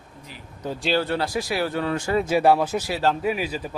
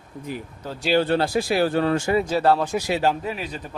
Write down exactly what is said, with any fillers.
জি, তো যে ওজন আসে সেই ওজন অনুসারে যে দাম আসে সেই দাম দিয়ে নিয়ে যেতে পারেন।